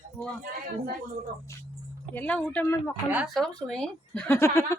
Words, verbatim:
ಎಲ್ಲ ಊಟ ಮಾಡಿ ಮಕ್ಕಳು